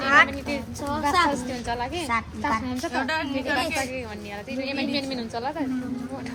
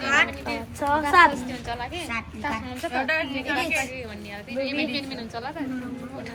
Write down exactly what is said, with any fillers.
सात हुन्छ होला कि सात हुन्छ होला